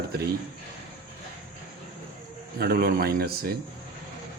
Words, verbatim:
three, நடுவில் ஒரு minus,